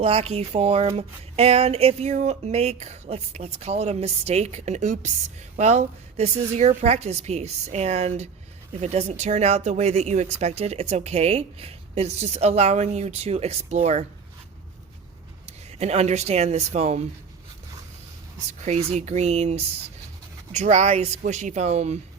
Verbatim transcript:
Lackey form. And if you make, let's let's call it a mistake, an oops, well, this is your practice piece. And if it doesn't turn out the way that you expected, it's okay. It's just allowing you to explore and understand this foam. This crazy green, dry, squishy foam.